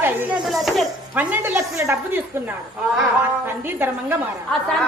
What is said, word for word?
పన్నెండు లక్షలు పన్నెండు లక్షల డబ్బు తీసుకున్నాడు తండ్రి ధర్మంగా మారా